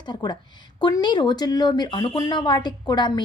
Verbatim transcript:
కూడా. కొన్ని రోజుల్లో మీరు అనుకున్న వాటికి కూడా మీ